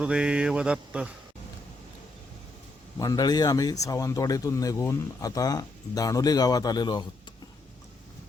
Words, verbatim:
गुरुदेव दत्त. मंडळी, आम्ही सावंतवाडीतून निघून आता दाणोली गावात आलेलो आहोत.